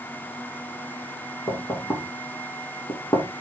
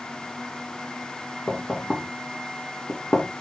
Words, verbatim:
(no speech)